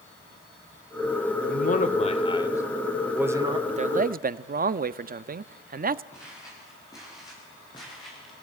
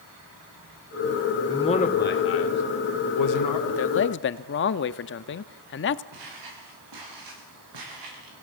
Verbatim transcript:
In one of my hives was an ark with their legs bent the wrong way for jumping, and that's